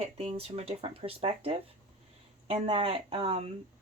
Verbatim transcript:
at things from a different perspective, and that um,